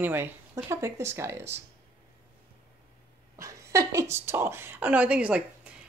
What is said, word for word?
Anyway, look how big this guy is. He's tall. I don't know, I think he's like